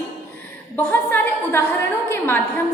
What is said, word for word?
बहुत सारे उदाहरणों के माध्यम